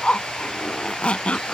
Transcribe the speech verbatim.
(no speech)